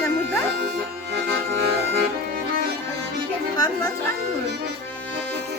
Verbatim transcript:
burada? Parlatacak mı?